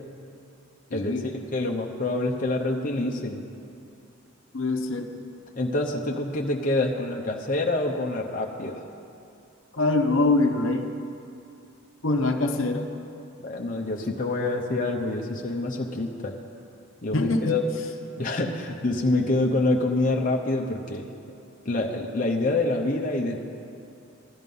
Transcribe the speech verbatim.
Es decir, que lo más probable es que la reutilicen. Puede ser. Entonces, ¿tú con qué te quedas? ¿Con la casera o con la rápida? Ah, no, virrey. Con la casera. Bueno, yo sí te voy a decir algo, yo sí soy masoquista. Yo me quedo, yo, yo sí me quedo con la comida rápida porque la, la idea de la vida y de